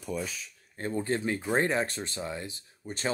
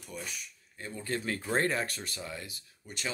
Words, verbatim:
push. It will give me great exercise, which helps